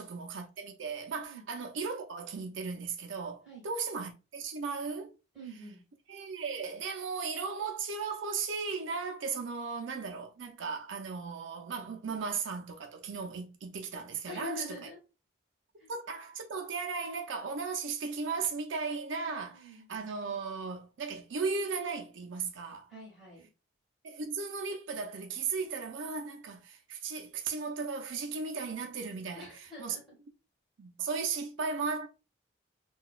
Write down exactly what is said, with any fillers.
服も買ってみて、まあ、あの、色とかは気に入ってるんですけど、はい。どうしても飽きてしまう。うんうん。で、でも、色持ちは欲しいなって、その、なんだろう、なんか、あの、まあ、ママさんとかと昨日もい行ってきたんですけど、ランチとかあ、ちょっとお手洗い、なんかお直ししてきますみたいな、うん。あのーなんか余裕がないって言いますか。はいはい。で普通のリップだったら気づいたら、わあ、なんか、口、口元が藤木みたいになってるみたいな、もうそそういう失敗もあっ